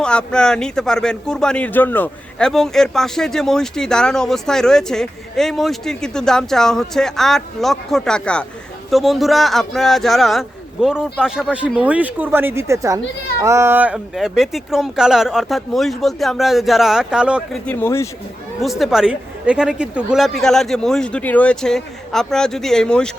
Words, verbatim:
আপনারা নিতে পারবেন কুরবানির জন্য। এবং এর পাশে যে মহিষটি দাঁড়ানো অবস্থায় রয়েছে এই মহিষটির কিন্তু দাম চাওয়া হচ্ছে আট লক্ষ টাকা। তো বন্ধুরা, আপনারা যারা গরুর পাশাপাশি মহিষ কুরবানি দিতে চান, ব্যতিক্রম কালার অর্থাৎ মহিষ বলতে আমরা যারা কালো আকৃতির মহিষ বুঝতে পারি, এখানে কিন্তু গোলাপি কালার যে মহিষ দুটি রয়েছে, আপনারা যদি এই মহিষ